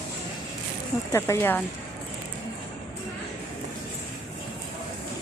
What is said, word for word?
รถจักรยาน